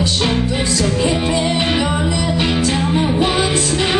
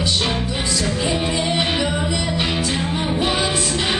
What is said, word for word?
Shepherd, so keep it going, tell me what's new.